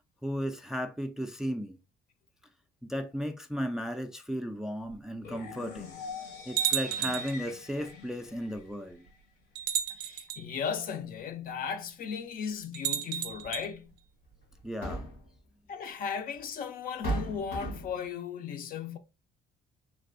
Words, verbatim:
who is happy to see me. That makes my marriage feel warm and comforting. It's like having a safe place in the world. Yes, Sanjay, that feeling is beautiful, right? Yeah, And having someone who want for you, listen